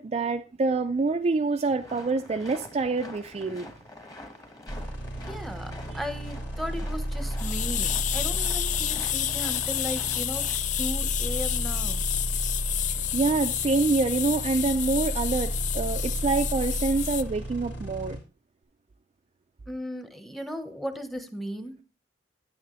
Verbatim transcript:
that the more we use our powers, the less tired we feel. Yeah, I thought it was just me. I don't even feel sleepy until like, you know, two a m now. Yeah, same here, you know, and I'm more alert. Uh, it's like our senses are waking up more. Mm, you know, what does this mean?